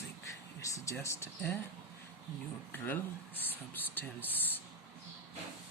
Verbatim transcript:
It's just a neutral substance.